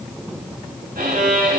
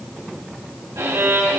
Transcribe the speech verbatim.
(no speech)